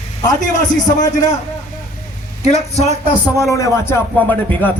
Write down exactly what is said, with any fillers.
આદિવાસી સમાજના કિલક સળગતા સવાલોને વાચા આપવા માટે ભેગા